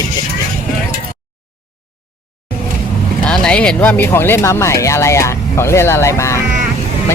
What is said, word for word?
อ่าไหนเห็นว่ามีของเล่นมาใหม่อะไรอ่ะของเล่นอะไรมา